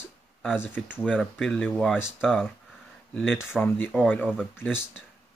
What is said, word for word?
as if it were a pearly white star lit from the oil of a blessed